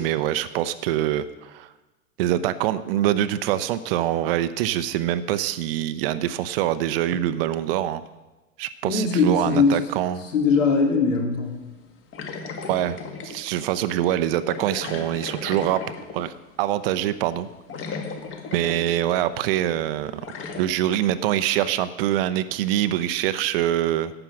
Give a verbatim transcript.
Mais ouais, je pense que les attaquants, bah, de toute façon, t'as- en réalité, je sais même pas si un défenseur a déjà eu le ballon d'or, hein. Je pense que Oui, c'est c'est toujours un c'est- attaquant. c'est déjà arrivé, mais il y a longtemps. Ouais, de toute façon, le- ouais, les attaquants, ils seront, ils sont toujours rap- ouais, avantagés, pardon. Mais ouais, après, euh, le jury, maintenant, il cherche un peu un équilibre, il cherche. euh,